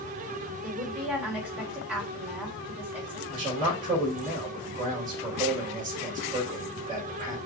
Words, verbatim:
There would be an unexpected aftermath to this execution. I shall not trouble you now with grounds for holding us henceforward that the pact